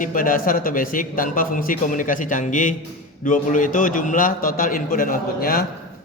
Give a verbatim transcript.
tipe dasar atau basic tanpa fungsi komunikasi canggih. Dua puluh itu jumlah total input dan outputnya.